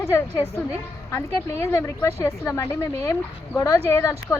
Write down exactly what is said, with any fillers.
చేస్తుంది. అందుకే ప్లీజ్ మేము రిక్వెస్ట్ చేస్తున్నామండి, మేము ఏం గొడవ చేయదలుచుకోలేదు.